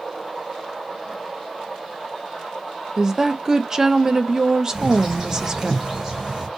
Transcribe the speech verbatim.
Is that good gentleman of yours home, Missus Kemp?